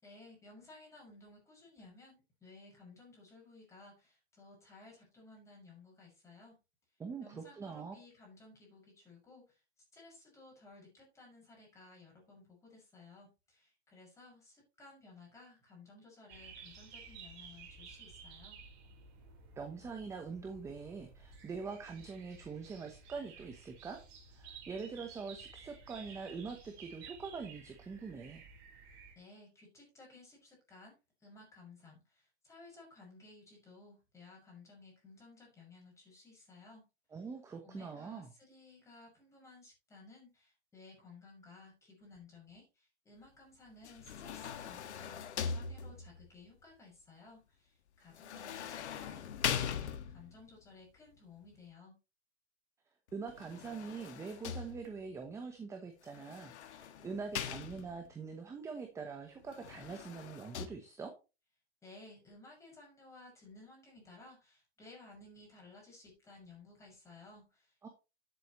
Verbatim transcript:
네, 명상이나 운동을 꾸준히 하면 뇌의 감정 조절 부위가 더 잘 작동한다는 연구가 있어요. 오, 명상 그렇구나. 후로 감정 기복이 줄고 스트레스도 덜 느꼈다는 사례가 여러 번 보고됐어요. 그래서 습관 변화가 감정 조절에 긍정적인 영향을 줄 수 있어요. 명상이나 운동 외에 뇌와 감정에 좋은 생활 습관이 또 있을까? 예를 들어서 식습관이나 음악 듣기도 효과가 있는지 궁금해. 네, 규칙적인 식습관, 음악 감상, 사회적 관계 유지도 뇌와 감정에 긍정적 영향을 줄 수 있어요. 어, 그렇구나. 오메가삼가 풍부한 식단은 뇌 건강과 기분 안정에, 음악 감상은 스트레스 관리와 감정 회로 자극에 효과가 있어요. 가족과 식사할 때 듣기도 감정 조절에 큰 도움이 돼요. 음악 감상이 뇌보상 회로에 영향을 준다고 했잖아. 음악의 장르나 듣는 환경에 따라 효과가 달라진다는 연구도 있어? 네, 음악의 장르와 듣는 환경에 따라 뇌 반응이 달라질 수 있다는 연구가 있어요. 어?